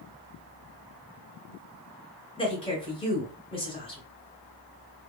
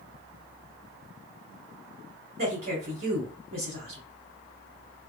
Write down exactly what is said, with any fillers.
that he cared for you, Missus Oswald.